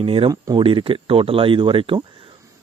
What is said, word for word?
நேரம் ஓடி இருக்கு டோட்டலாக இது வரைக்கும்.